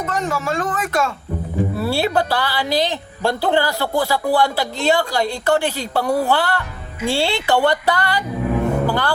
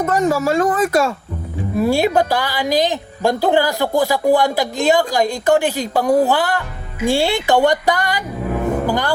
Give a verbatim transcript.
Tugan ba, maluoy ka. Ni bataan ni, bantura na suko sa kuwan tag-iya kay ikaw di si panguha. Ni kawatan. Mga